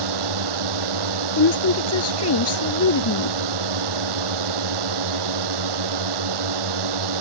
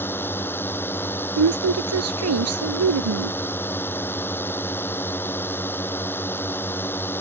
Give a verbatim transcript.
You must think it so strange, so rude of me.